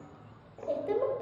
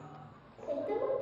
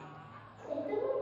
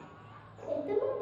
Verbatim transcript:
Itu